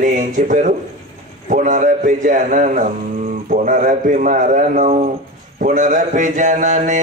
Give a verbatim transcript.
ఏం చెప్పారు? పునరపి జననం పునరపి మరణం పునరపి జననే